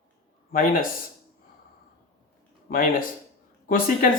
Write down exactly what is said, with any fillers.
minus minus cosecant